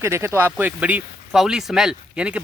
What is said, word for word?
कि देखें तो आपको एक बड़ी फाउली स्मेल यानी कि